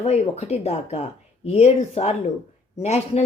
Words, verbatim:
ఇరవై ఒకటి దాకా ఏడు సార్లు నేషనల్